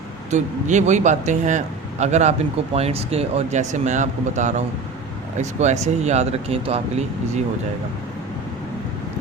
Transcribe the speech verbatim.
तो ये वही बातें हैं, अगर आप इनको पॉइंट्स के और जैसे मैं आपको बता रहा हूँ इसको ऐसे ही याद रखें तो आपके लिए ईजी हो जाएगा।